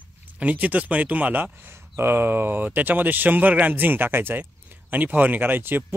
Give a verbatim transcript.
निश्चितचपणे तुम्हाला त्याच्यामध्ये शंभर ग्रॅम झिंक टाकायचं आहे आणि फवारणी करायची आहे.